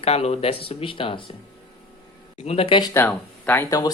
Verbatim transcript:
calor dessa substância. Segunda questão, tá? Então, você